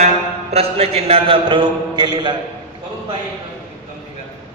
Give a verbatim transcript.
प्रश्नचिन्हाचा प्रयोग केलेला करून पाहिजे.